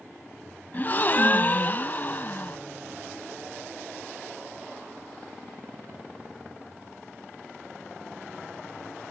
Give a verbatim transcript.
(no speech)